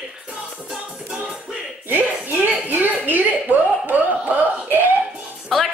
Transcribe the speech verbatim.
Yeah, yeah, yeah, get it. Whoa, whoa, whoa, yeah. Alexa.